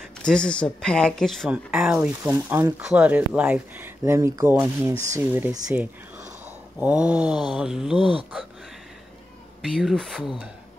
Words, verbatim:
This is a package from Allie from Uncluttered Life. Let me go in here and see what it said. Oh, look. Beautiful.